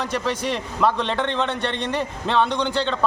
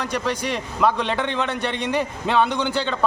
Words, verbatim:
అని చెప్పేసి మాకు లెటర్ ఇవ్వడం జరిగింది. మేము అందు గురించే ఇక్కడ